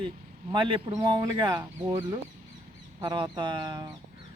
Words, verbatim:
మళ్ళీ ఇప్పుడు మామూలుగా బోర్లు తర్వాత